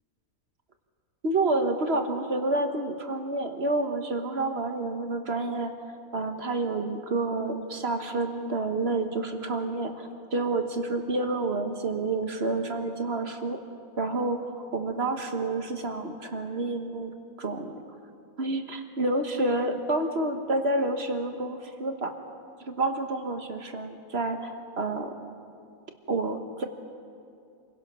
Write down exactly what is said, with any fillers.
其实我的不少同学都在自己创业，因为我们学工商管理的那个专业，嗯，它有一个下分的类就是创业，所以我其实毕业论文写的也是商业计划书。然后我们当时是想成立那种可以留学帮助大家留学的公司吧，就是帮助中国学生在呃